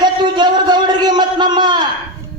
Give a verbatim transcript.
ದೇವ್ರ ಗೌಡ್ರಿಗೆ ಮತ್ ನಮ್ಮ